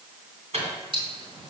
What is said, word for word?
(no speech)